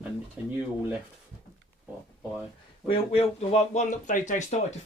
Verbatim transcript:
and and you all left by. by we all, we all, the one, one that they they started to